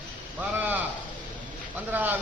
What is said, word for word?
बारह पंद्रह